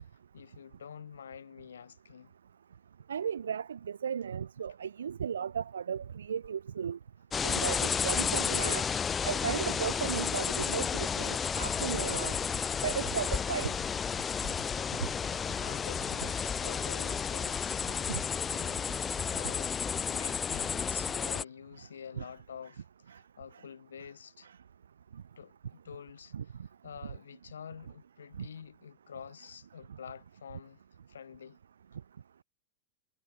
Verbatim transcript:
if you don't mind me asking. I'm a graphic designer, so I use a lot of Adobe Creative Suite. I find the performance of Illustrator fascinating, but it's overpowered. I use a lot of uh, cool based to- tools uh, which are pretty cross uh, platform friendly.